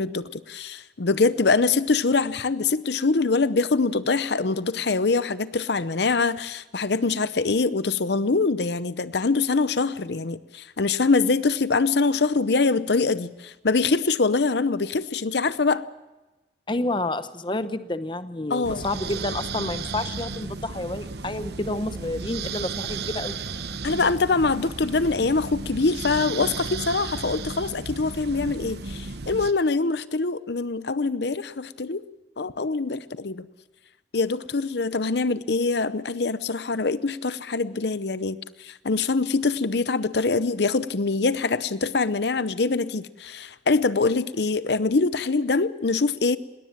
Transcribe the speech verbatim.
الدكتور بجد بقى لنا ست شهور على الحال ده. ست شهور الولد بياخد مضادات ح- مضادات حيويه وحاجات ترفع المناعه وحاجات مش عارفه ايه، وده صغنون ده يعني ده, ده عنده سنه وشهر. يعني انا مش فاهمه ازاي طفل يبقى عنده سنه وشهر وبيعيا بالطريقه دي. ما بيخفش والله يا رنا، ما بيخفش، انت عارفه بقى. ايوه، اصل صغير جدا يعني، اه فصعب جدا اصلا، ما ينفعش ياخدوا مضاد حيوي حيوي كده وهم صغيرين الا لو في حاجه كبيره قوي. انا بقى متابعه مع الدكتور ده من ايام اخوه الكبير، فواثقه فيه بصراحه، فقلت خلاص اكيد هو فاهم بيعمل ايه. المهم انا يوم رحت له من اول امبارح، رحت له اه اول امبارح تقريبا. يا دكتور طب هنعمل ايه؟ قال لي انا بصراحه انا بقيت محتار في حاله بلال. يعني انا مش فاهم، في طفل بيتعب بالطريقه دي وبياخد كميات حاجات عشان ترفع المناعه مش جايبه نتيجه. قال لي طب بقول لك ايه، اعملي له تحليل دم نشوف ايه